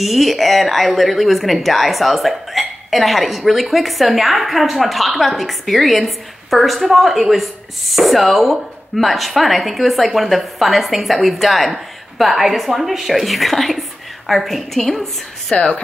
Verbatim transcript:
eat and I literally was gonna die. So I was like, and I had to eat really quick. So now I kind of just want to talk about the experience. First of all, it was so much fun. I think it was like one of the funnest things that we've done. But I just wanted to show you guys our paintings. So